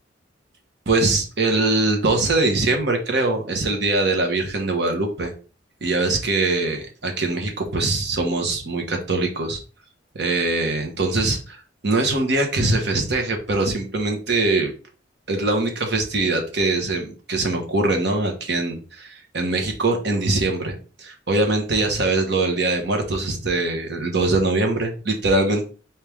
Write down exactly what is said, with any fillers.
Pues el doce de diciembre, creo, es el Día de la Virgen de Guadalupe. Y ya ves que aquí en México pues somos muy católicos. Eh, entonces, no es un día que se festeje, pero simplemente es la única festividad que se, que se me ocurre, ¿no? Aquí en, en México en diciembre. Obviamente ya sabes lo del Día de Muertos, este, el dos de noviembre. Literalmente